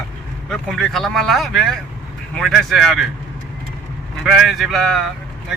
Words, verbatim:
complete खालामाला बे monetise जाया आरो ओमफ्राय जेब्ला